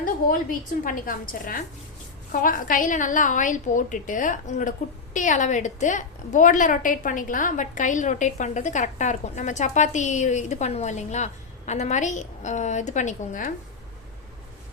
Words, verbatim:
வந்து ஹோல் பீட்ஸும் பண்ணி காமிச்சிடுறேன். கையில் நல்லா ஆயில் போட்டுட்டு உங்களோட குட்டி அளவு எடுத்து போர்டில் ரொட்டேட் பண்ணிக்கலாம். பட் கையில் ரொட்டேட் பண்ணுறது கரெக்டாக இருக்கும். நம்ம சப்பாத்தி இது பண்ணுவோம் இல்லைங்களா, அந்த மாதிரி இது பண்ணிக்கோங்க.